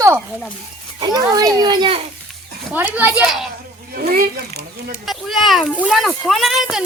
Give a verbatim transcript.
તો એને ઓળી ગયો છે ઓળી ગયો છે ઉલા ઉલાનો ફોન આવ્યો તો